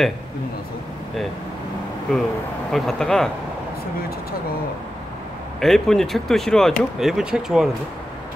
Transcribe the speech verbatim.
네. 그리고 나서? 네. 그 거기 갔다가 새벽에 첫 차가 에이폰이 책도 싫어하죠? 에이폰 책 좋아하는데?